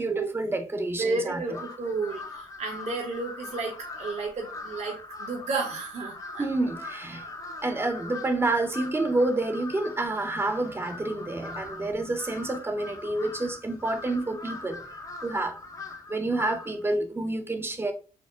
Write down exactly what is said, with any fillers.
Beautiful decorations Very are there. beautiful, and their look is like like a like Durga. Hmm. And uh, the pandals, you can go there, you can uh, have a gathering there, and there is a sense of community which is important for people to have. When you have people who you can share